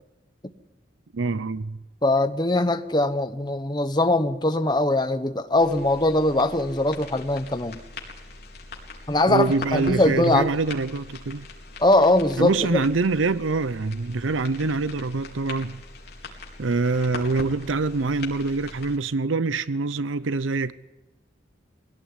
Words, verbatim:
امم. فالدنيا هناك م- من- منظمة ومنتظمة أوي، يعني بيدققوا في الموضوع ده، بيبعتوا إنذارات وحرمان كمان. أنا عايز أعرف أنت في وبيبقى هندسة الغ- الدنيا الغياب عليه عندك. درجات وكده. أه أه بالظبط بص احنا كده. عندنا الغياب اه يعني الغياب عندنا عليه درجات طبعا. آه ولو غبت عدد معين برضه يجيلك حرمان، بس الموضوع مش منظم قوي كده زيك.